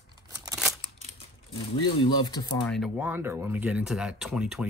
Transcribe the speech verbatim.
We'd really love to find a Wander when we get into that twenty twenty